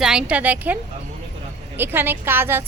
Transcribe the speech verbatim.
ডিজাইনটা দেখেন, এখানে কাজ আছে।